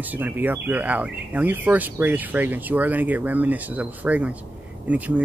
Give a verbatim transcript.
This is going to be up your alley. Now when you first spray this fragrance, you are going to get reminiscence of a fragrance in the community